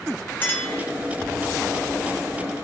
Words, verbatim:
(no speech)